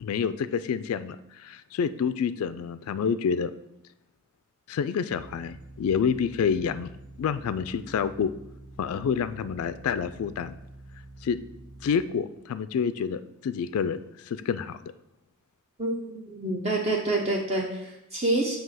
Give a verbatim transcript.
没有这个现象了，所以独居者呢，他们会觉得生一个小孩也未必可以养，让他们去照顾，反而会让他们来带来负担，是结果他们就会觉得自己一个人是更好的。嗯，对对对对对，其实